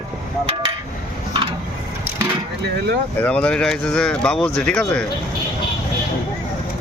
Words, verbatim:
আমাদের এটা হচ্ছে যে বাবুজি, ঠিক আছে?